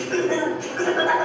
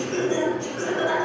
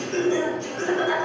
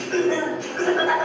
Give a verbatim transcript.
(no speech)